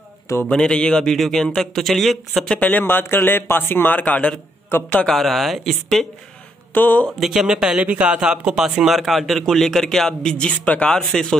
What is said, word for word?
तो बने रहिएगा वीडियो के अंत तक। तो चलिए सबसे पहले हम बात कर ले पासिंग मार्क आर्डर कब तक आ रहा है इस पे। तो देखिए हमने पहले भी कहा था आपको पासिंग मार्क आर्डर को लेकर के आप जिस प्रकार से